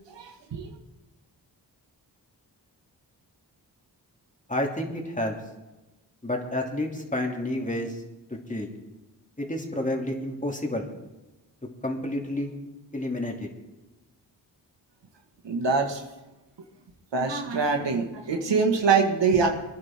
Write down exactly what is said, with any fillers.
I think it helps, but athletes find new ways to cheat. It is probably impossible to completely eliminate it. That's frustrating. It seems like the